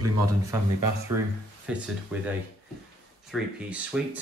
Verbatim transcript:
Modern family bathroom fitted with a three-piece suite.